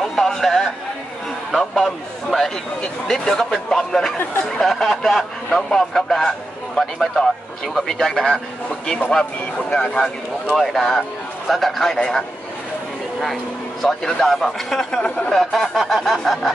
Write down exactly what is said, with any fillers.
น้องปอมนะฮะน้องปอมแหมอีกอีกนิดเดียวก็เป็นปอมแล้วนะน้องปอมครับนะฮะวันนี้มาจอดคิวกับพี่แจ็คนะฮะเมื่อกี้บอกว่ามีผลงานทางยูทูบด้วยนะฮะสังกัดค่ายไหนฮะซอจิรดาเปล่า